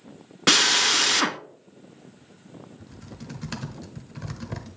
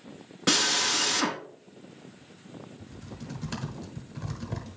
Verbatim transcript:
(no speech)